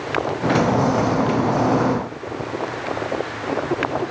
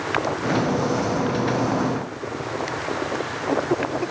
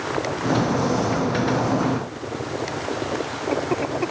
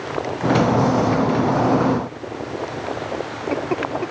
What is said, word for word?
(no speech)